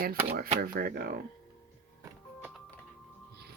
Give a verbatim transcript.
and four for Virgo.